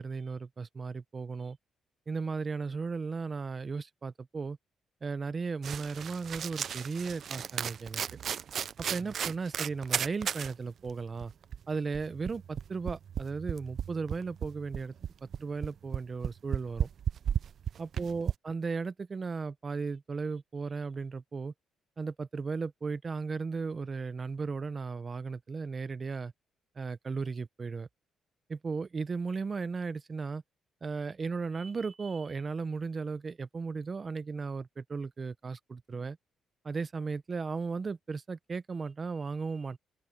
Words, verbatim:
இருந்து இன்னொரு பஸ் மாறி போகணும். இந்த மாதிரியான சூழல்லாம் நான் யோசிச்சு பார்த்தப்போ, அ நெறைய மூணாயிரமாங்கிறது ஒரு பெரிய காசா அன்னைக்கு எனக்கு. அப்ப என்ன பண்ணேன்னா, சரி நம்ம ரயில் பயணத்துல போகலாம். அதுல வெறும் ரூ. பத்து அதாவது ரூ. 30ல போக வேண்டிய இடத்துக்கு ரூ. 10ல போ வேண்டிய ஒரு சூழல் வரும். அப்போ அந்த இடத்துக்கு நான் பாதி தொலைவு போறேன் அப்படின்றப்போ, அந்த ரூ. 10ல போயிட்டு அங்கருந்து ஒரு நண்பரோட நான் வாகனத்துல நேரடியா அ கல்லூரிக்கு போயிடுவேன். இப்போ இது மூலியமா என்ன ஆயிடுச்சுன்னா, அ என்னோட நண்பருக்கும் என்னால முடிஞ்ச அளவுக்கு எப்ப முடியுதோ அன்னைக்கு நான் ஒரு பெட்ரோலுக்கு காசு குடுத்துருவேன். அதே சமயத்துல அவன் வந்து பெருசா கேட்க மாட்டான், வாங்கவும் மாட்டான்.